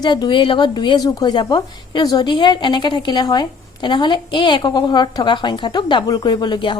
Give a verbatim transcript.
যে দুইৰ লগত দুইয়ে যোগ হৈ যাব কিন্তু যদিহে এনেকৈ থাকিলে হয় তেনেহলে এই এককৰ ঘৰত থকা সংখ্যাটোক ডাবল কৰিবলগীয়া